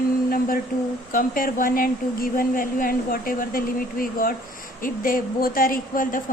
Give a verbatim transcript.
Number two, compare one and two given value and whatever the limit we got. If they both are equal, the